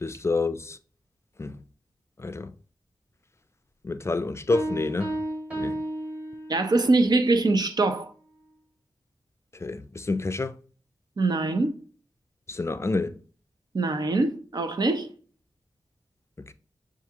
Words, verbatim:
Dissolves. Hm. Alter. Metall und Stoff? Nee, ne? Nee. Ja, es ist nicht wirklich ein Stoff. Okay. Bist du ein Kescher? Nein. Bist du eine Angel? Nein, auch nicht. Okay.